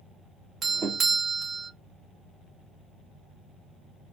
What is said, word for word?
(no speech)